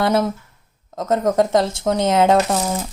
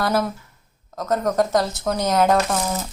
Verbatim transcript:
మనం ఒకరికొకరు తలుచుకొని ఏడవటం